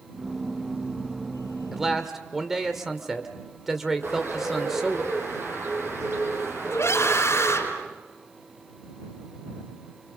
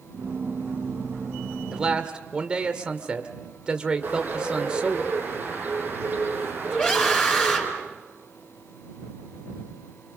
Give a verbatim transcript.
At last, one day at sunset, Desiree felt the sun so...